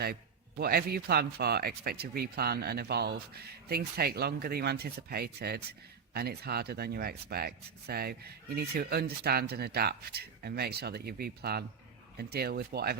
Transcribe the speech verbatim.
So whatever you plan for, expect to replan and evolve. Things take longer than you anticipated, and it's harder than you expect. So you need to understand and adapt and make sure that you replan and deal with whatever